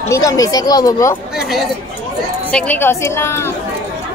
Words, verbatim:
Di con bị sek lo bobo. Sek li ko sino.